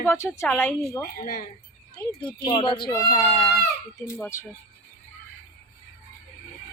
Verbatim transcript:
বছর চালাইনি গো না, এই দু তিন বছর। হ্যাঁ দু তিন বছর।